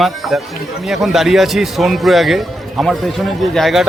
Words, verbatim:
আমি এখন দাঁড়িয়ে আছি সোনপ্রয়াগে। আমার পেছনে যে জায়গাটা